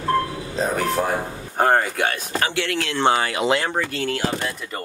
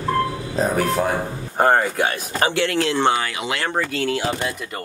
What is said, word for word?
That'll be fun. Alright guys, I'm getting in my Lamborghini Aventador.